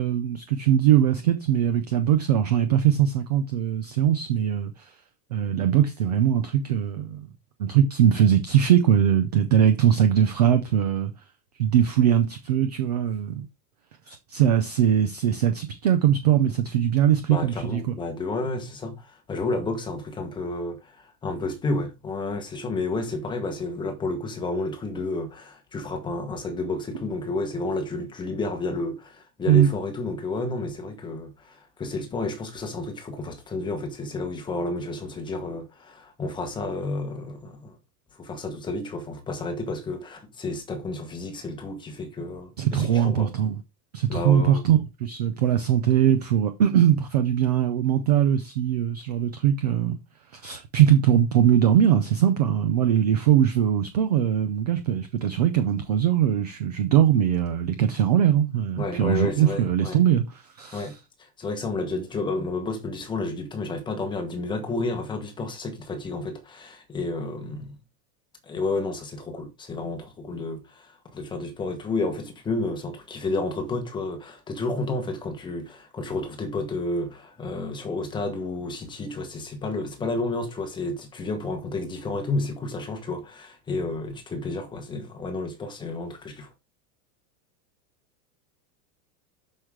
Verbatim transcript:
Euh, ce que tu me dis au basket, mais avec la boxe, alors j'en ai pas fait cent cinquante euh, séances, mais euh, euh, la boxe, c'était vraiment un truc, euh, un truc qui me faisait kiffer, quoi. T'a- T'allais avec ton sac de frappe, euh, tu te défoulais un petit peu, tu vois. euh. Ça, c'est c'est- c'est atypique hein, comme sport, mais ça te fait du bien à l'esprit, Ouais, comme tu dis, clairement. quoi. Ouais, de... ouais, ouais, c'est ça. Bah, j'avoue, la boxe, c'est un truc un peu, un peu spé, ouais. Ouais, ouais, c'est sûr. Mais ouais, c'est pareil. Bah, c'est... Là, pour le coup, c'est vraiment le truc de. euh, tu frappes un, un sac de boxe et tout. Donc, euh, ouais, c'est vraiment là, tu, tu libères via le, via Mm. l'effort et tout. Donc, euh, ouais, non, mais c'est vrai que, que c'est le sport. Et je pense que ça, c'est un truc qu'il faut qu'on fasse toute notre vie, en fait. C'est c'est là où il faut avoir la motivation de se dire, euh, on fera ça. euh, faut faire ça toute sa vie, tu vois. Faut, faut pas s'arrêter parce que c'est c'est ta condition physique, c'est le tout qui fait que, qui C'est fait ce qu'il trop faut, quoi. important. C'est Bah, trop ouais, ouais. important, en plus, euh, pour la santé, pour, pour faire du bien au mental aussi, euh, ce genre de truc. euh. Puis tout pour, pour mieux dormir, hein, c'est simple. hein. Moi, les, les fois où je vais au sport, euh, mon gars, je peux, je peux t'assurer qu'à vingt-trois heures, euh, je, je dors, mais euh, les quatre fers en l'air. hein. Euh, Ouais, Puis alors, ouais, je ouais, c'est ronfle, vrai. euh, laisse Ouais. tomber. hein. Ouais. C'est vrai que ça, on me l'a déjà dit, tu vois, ma, ma boss me le dit souvent, là, je lui dis, putain, mais j'arrive pas à dormir. Elle me dit, mais va courir, va faire du sport, c'est ça qui te fatigue, en fait. Et, euh, et ouais, ouais, non, ça, c'est trop cool. C'est vraiment trop, trop cool de, de faire du sport et tout. Et en fait, et puis même, c'est un truc qui fédère entre potes, tu vois. T'es toujours content, en fait, quand tu, quand tu retrouves tes potes euh, euh, sur, au stade ou au City, tu vois. C'est c'est pas le, c'est pas la même ambiance, tu vois. C'est, tu viens pour un contexte différent et tout, mais c'est cool, ça change, tu vois. Et euh, tu te fais plaisir, quoi. C'est, enfin, ouais, non, le sport, c'est vraiment un truc que je kiffe.